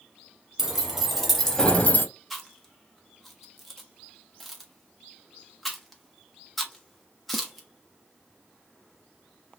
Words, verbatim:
(no speech)